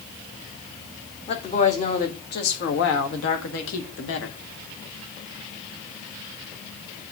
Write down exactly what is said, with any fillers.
Let the boys know that just for a while, the darker they keep, the better.